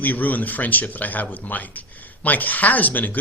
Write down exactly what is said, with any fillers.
ruined the friendship that I have with Mike. Mike has been a good